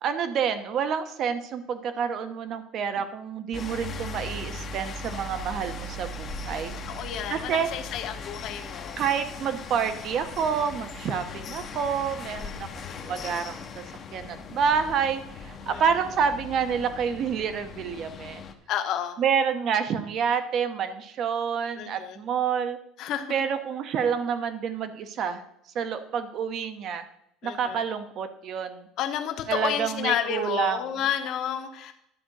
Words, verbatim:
Ano din, walang sense yung pagkakaroon mo ng pera kung di mo rin 'to mai-spend sa mga mahal mo sa buhay. Totoo yan, walang Kasi saysay ang buhay mo. kahit mag-party ako, mag-shopping ako, meron akong magarang sasakyan at bahay, ah, parang sabi nga nila kay Willie Revillame, Oo. meron nga siyang yate, mansyon at Mm. mall, pero kung siya lang naman din mag-isa sa lo pag-uwi niya, Mm. nakakalungkot yun. Alam mo totoo yung Talagang may sinabi mo, oo kulang. nga 'no.